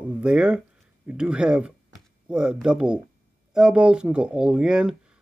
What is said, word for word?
there. You do have uh, double elbows, and go all the way in.